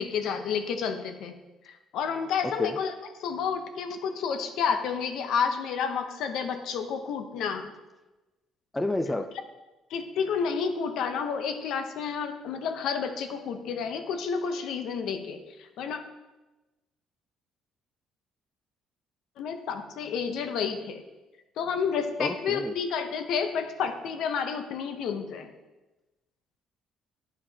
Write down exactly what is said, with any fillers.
लेके जा लेके चलते थे। और उनका ऐसा ओके। मेरे को लगता है सुबह उठ के वो कुछ सोच के आते होंगे कि आज मेरा मकसद है बच्चों को कूटना। अरे भाई साहब। किसी को नहीं कूटा ना, वो एक क्लास में है और मतलब हर बच्चे को कूट के जाएंगे कुछ ना कुछ रीजन देके। वरना में सबसे एजेड वही थे, तो हम रिस्पेक्ट भी ओके। उतनी करते थे, बट फटती भी हमारी उतनी ही थी उनसे।